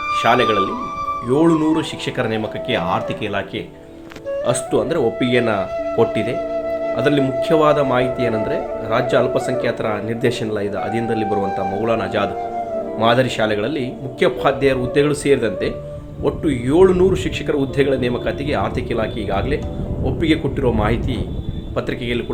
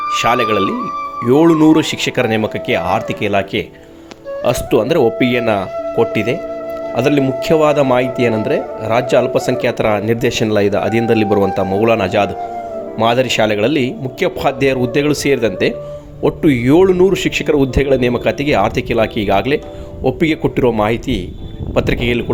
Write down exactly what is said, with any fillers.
ಶಾಲೆಗಳಲ್ಲಿ ಏಳುನೂರು ಶಿಕ್ಷಕರ ನೇಮಕಕ್ಕೆ ಆರ್ಥಿಕ ಇಲಾಖೆ ಅಷ್ಟು ಅಂದರೆ ಒಪ್ಪಿಗೆಯನ್ನು ಕೊಟ್ಟಿದೆ. ಅದರಲ್ಲಿ ಮುಖ್ಯವಾದ ಮಾಹಿತಿ ಏನಂದರೆ, ರಾಜ್ಯ ಅಲ್ಪಸಂಖ್ಯಾತರ ನಿರ್ದೇಶನಾಲಯದ ಅಧೀನದಲ್ಲಿ ಬರುವಂಥ ಮೌಲಾನಾ ಆಜಾದ್ ಮಾದರಿ ಶಾಲೆಗಳಲ್ಲಿ ಮುಖ್ಯೋಪಾಧ್ಯಾಯರ ಹುದ್ದೆಗಳು ಸೇರಿದಂತೆ ಒಟ್ಟು ಏಳುನೂರು ಶಿಕ್ಷಕರ ಹುದ್ದೆಗಳ ನೇಮಕಾತಿಗೆ ಆರ್ಥಿಕ ಇಲಾಖೆ ಈಗಾಗಲೇ ಒಪ್ಪಿಗೆ ಕೊಟ್ಟಿರೋ ಮಾಹಿತಿ ಪತ್ರಿಕೆಯಲ್ಲಿ